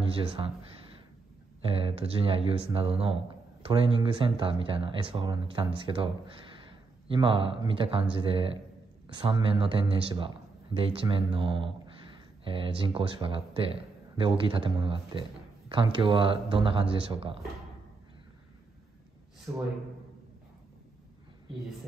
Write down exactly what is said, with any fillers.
にじゅうさん、えー、とジュニアユースなどのトレーニングセンターみたいなエスパフォロに来たんですけど、今見た感じでさん面の天然芝でいち面の、えー、人工芝があって、で大きい建物があって、環境はどんな感じでしょうか？すごいいいですね。